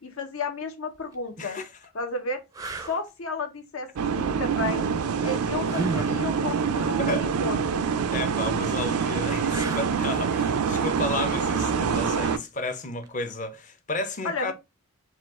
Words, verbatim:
e fazia a mesma pergunta. Estás a ver? Só se ela dissesse sim também, é que eu passaria um pouco. É pá, mas ela... Desculpa lá, mas isso, não sei, isso parece-me uma coisa... Parece-me um bocado...